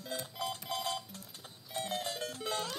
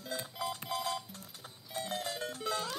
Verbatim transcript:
(no speech)